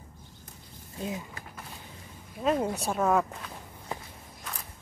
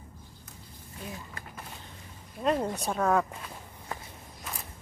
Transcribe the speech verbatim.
Ayan. Ayan, ang sarap.